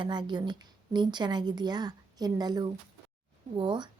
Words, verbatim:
ಚೆನ್ನಾಗಿವ್ನಿ. ನೀನು ಚೆನ್ನಾಗಿದೆಯಾ ಎನ್ನಲು? ಓ